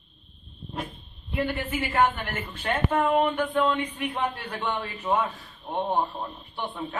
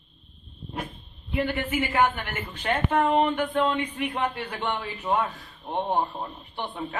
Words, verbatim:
I onda kad stigne kazna velikog šefa, onda se oni svi hvataju za glavu i ču, ah, oh, ono, što sam